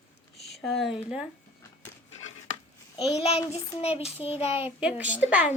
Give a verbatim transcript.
Şöyle. Eğlencesine bir şeyler yapıyorum. Yakıştı bence.